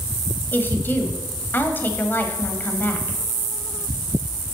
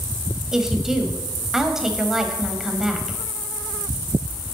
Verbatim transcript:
If you do, I'll take your life when I come back.